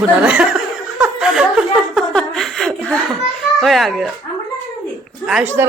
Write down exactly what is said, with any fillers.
होय अगं आयुष्य